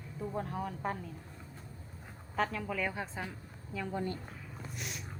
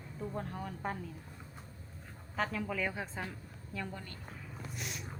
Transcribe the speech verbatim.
ตู้บอลเฮาอันปั้นนี่นะตัดยังบ่แล้วค่ะซ้ำยังบนนี้